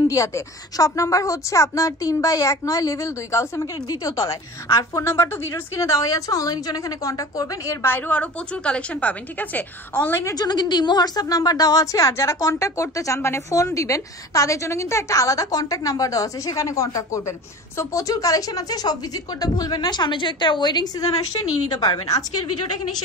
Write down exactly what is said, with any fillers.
ইন্ডিয়াতে। Shop number হচ্ছে আপনার তিন বাই এক নয় লেভেল দুই গার্লস মার্কেটের দ্বিতীয় তলায়। আর ফোন নাম্বার তো ভিডিওর স্ক্রিনে দেওয়াই আছে, অনলাইনের জন্য এখানে কন্ট্যাক্ট করবেন। এর বাইরেও আরো প্রচুর কালেকশন পাবেন, ঠিক আছে। অনলাইনের জন্য কিন্তু ইমো হোয়াটসঅ্যাপ নাম্বার দেওয়া আছে, আর যারা কন্ট্যাক্ট করতে চান মানে ফোন দিবেন তাদের জন্য কিন্তু একটা আলাদা কন্ট্যাক্ট নাম্বার দেওয়া আছে, সেখানে কন্ট্যাক্ট করবেন। সো প্রচুর কালেকশন আছে, সব ভিজিট করতে ভুলবেন না। সামনে যে একটা ওয়েডিং সিজন আসছে, নিয়ে নিতে পারবেন। আজকের ভিডিওটা এখানে